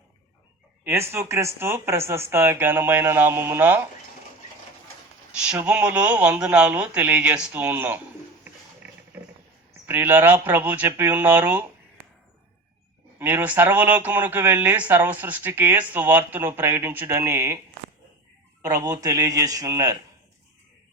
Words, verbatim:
యేసుక్రీస్తు ప్రశస్త ఘనమైన నామమున శుభములు వందనాలు తెలియజేస్తూ ఉన్నాం. ప్రియులారా, ప్రభు చెప్పి ఉన్నారు, మీరు సర్వలోకమునకు వెళ్ళి సర్వ సృష్టికి సువార్తను ప్రకటించుడని ప్రభు తెలియజేసి ఉన్నారు.